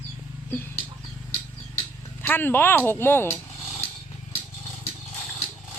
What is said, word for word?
ท่านบ่หกโมง